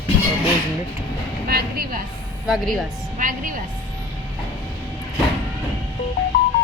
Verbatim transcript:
બે જ મિનિટ. વાગરીવાસ વાગરીવાસ વાગરીવાસ